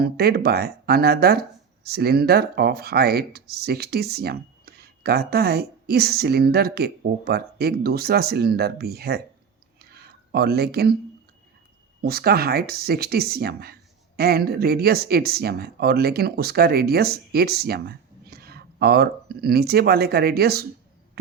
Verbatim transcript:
mounted by another cylinder of height sixty C M. कहता है इस सिलेंडर के ऊपर एक दूसरा सिलेंडर भी है और लेकिन उसका हाइट सिक्सटी सी एम है and radius eight C M है और लेकिन उसका रेडियस एट सी एम है और नीचे वाले का रेडियस